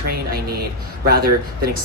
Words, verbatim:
train I need rather than